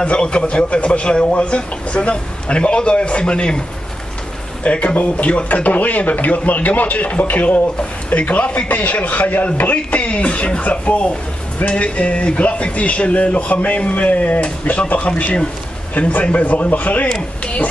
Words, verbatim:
זה עוד כמה טביעות אצבע של האירוע הזה, בסדר? אני מאוד אוהב סימנים כמו פגיעות כדורים ופגיעות מרגמות שיש פה בקירות, גרפיטי של חייל בריטי שנמצא פה וגרפיטי של לוחמים בשנות ה-חמישים שנמצאים באזורים אחרים.